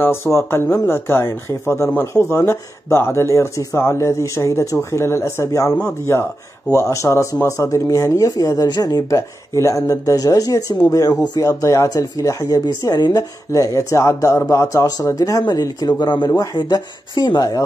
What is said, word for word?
أسواق المملكة انخفاضا ملحوظا بعد الارتفاع الذي شهدته خلال الأسابيع الماضية. وأشارت مصادر مهنية في هذا الجانب إلى أن الدجاج يتم بيعه في الضيعة الفلاحية بسعر لا يتعدى أربعة عشر درهما للكيلوغرام الواحد، فيما